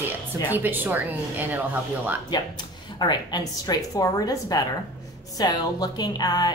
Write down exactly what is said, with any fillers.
see it. So yeah. keep it short and, and it'll help you a lot. Yep. All right, and straightforward is better. So looking at